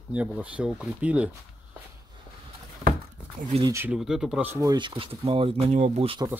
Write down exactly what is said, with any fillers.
не было, все укрепили. Увеличили вот эту прослоечку, чтобы мало ли на него будет что-то